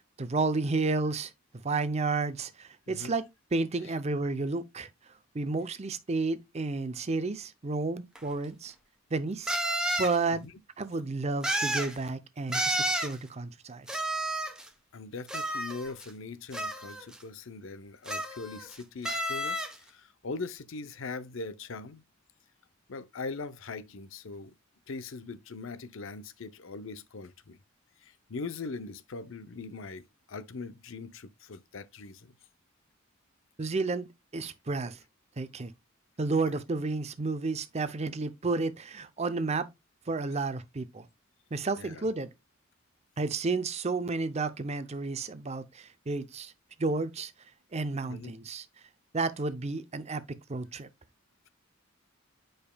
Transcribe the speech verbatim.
The rolling hills, the vineyards. It's Mhm. like painting everywhere you look. We mostly stayed in cities, Rome, Florence, Venice, but Mhm. I would love to go back and just explore the countryside. I'm definitely more of a nature and culture person than a purely city explorer. All the cities have their charm. Well, I love hiking, so places with dramatic landscapes always call to me. New Zealand is probably my ultimate dream trip for that reason. New Zealand is breathtaking. The Lord of the Rings movies definitely put it on the map for a lot of people, myself Yeah. included. I've seen so many documentaries about its fjords and Mhm. mountains. That would be an epic road trip.